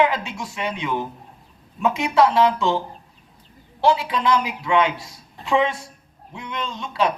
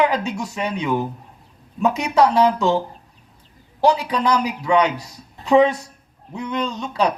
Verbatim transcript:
Adigosenyo, makita nato on economic drives. First, we will look at